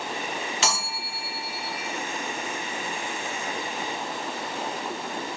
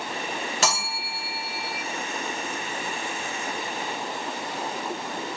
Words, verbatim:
(no speech)